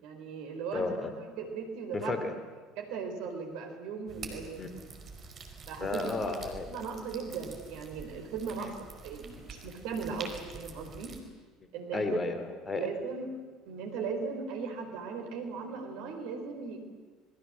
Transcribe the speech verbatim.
يعني اللي هو انت اه حرفيا جددتي ودفعتي مفاجأة. بجد هيوصل لك بقى في يوم من الايام. مم. فا فحسيت ان اه الخدمه ناقصه جدا، يعني الخدمه ناقصه، مش مكتمله اصلا، فاهم قصدي؟ ان انت ايوه ايوه هي- لازم ان انت لازم اي حد عامل اي معامله اونلاين لازم